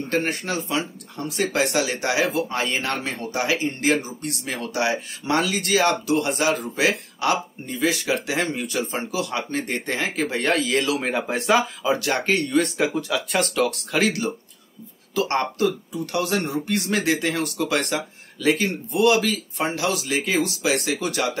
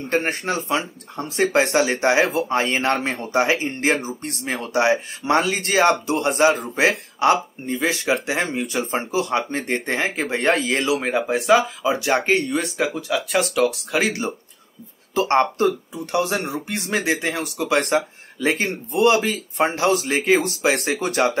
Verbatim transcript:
International fund हमसे पैसा लेता है वो आईएनआर में होता है, इंडियन रुपीज में होता है। मान लीजिए आप दो हजार रुपए आप निवेश करते हैं, म्यूचुअल फंड को हाथ में देते हैं कि भैया ये लो मेरा पैसा और जाके यूएस का कुछ अच्छा स्टॉक्स खरीद लो, तो आप तो टू थाउजेंड रुपीज में देते हैं उसको पैसा, लेकिन वो अभी फंड हाउस लेके उस पैसे को जाता